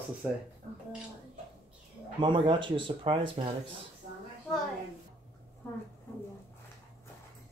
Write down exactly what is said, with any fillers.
to say? Mama got you a surprise, Maddox. What?